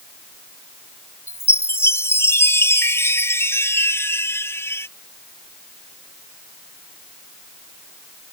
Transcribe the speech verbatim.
(no speech)